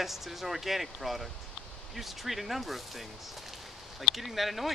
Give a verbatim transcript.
to this organic product. Used to treat a number of things, like getting that annoying